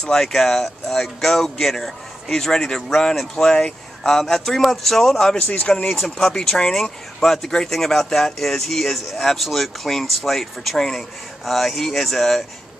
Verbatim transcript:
like a, a go-getter. He's ready to run and play. Um, at three months old, obviously he's going to need some puppy training, but the great thing about that is he is absolute clean slate for training. Uh, he is a